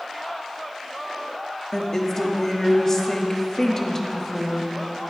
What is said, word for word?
And instigators sank fainting to the floor.